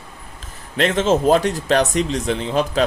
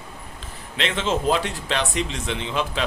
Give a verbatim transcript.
Next, what is passive listening? You have